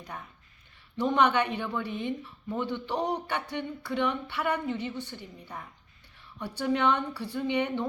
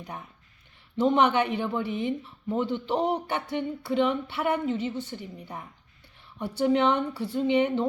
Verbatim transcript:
노마가 잃어버린 모두 똑같은 그런 파란 유리구슬입니다. 어쩌면 그 중에 노